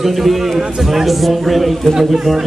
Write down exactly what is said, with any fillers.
going to be a kind of longer wait than we would normally.